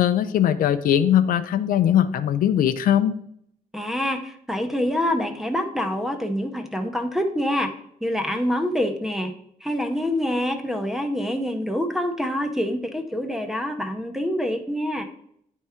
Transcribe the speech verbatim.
hơn á khi mà trò chuyện hoặc là tham gia những hoạt động bằng tiếng Việt không? À, vậy thì á, bạn hãy bắt đầu á, từ những hoạt động con thích nha, như là ăn món Việt nè, hay là nghe nhạc rồi á, nhẹ nhàng rủ con trò chuyện về cái chủ đề đó bằng tiếng Việt nha.